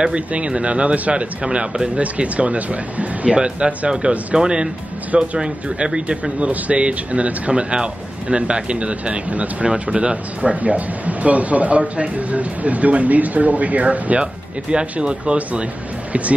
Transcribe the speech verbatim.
everything, and then on the other side it's coming out, but in this case it's going this way. Yeah. But that's how it goes. It's going in, it's filtering through every different little stage, and then it's coming out and then back into the tank, and that's pretty much what it does. Correct, yes. So, so the other tank is, is, is doing these three over here. Yep. If you actually look closely, you can see